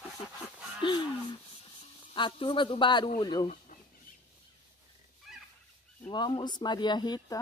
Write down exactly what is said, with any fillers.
A turma do barulho. Vamos, Maria Rita.